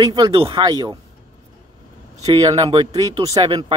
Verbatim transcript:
Springfield, Ohio. Serial number three two seven five.